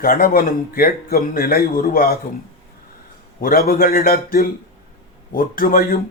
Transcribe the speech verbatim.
கணவனும் கேட்கும் நிலை உருவாகும். உறவுகளிடத்தில் ஒற்றுமையும்